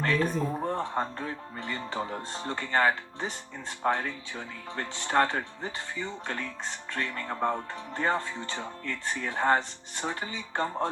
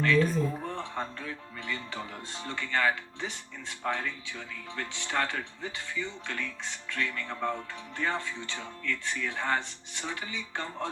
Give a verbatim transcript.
Amazing. Over one hundred million dollars. Looking at this inspiring journey, which started with few colleagues dreaming about their future, H C L has certainly come a